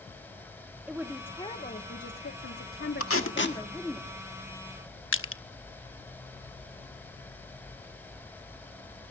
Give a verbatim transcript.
It would be terrible if we just skipped from September to November, wouldn't it?